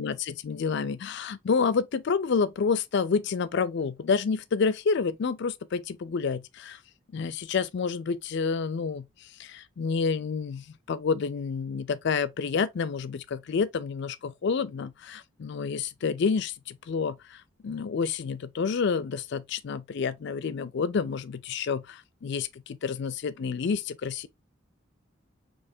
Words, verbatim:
над с этими делами. Ну, а вот ты пробовала просто выйти на прогулку? Даже не фотографировать, но просто пойти погулять. Э, сейчас, может быть, э, ну, не н погода н не такая приятная, может быть, как летом, немножко холодно, но если ты оденешься тепло, м, осень- это тоже достаточно приятное время года. Может быть, еще есть какие-то разноцветные листья, краси